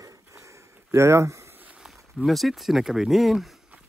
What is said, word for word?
Ja, ja. No sit siinä kävi niin,